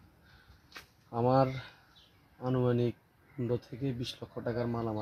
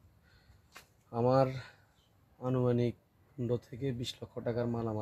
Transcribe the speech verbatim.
আমার আনুমানিক পনেরো থেকে বিশ লক্ষ টাকার মালামাল